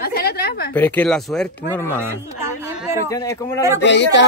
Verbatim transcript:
Hacer otra vez. Pero es que la suerte normal. Es como una botellita.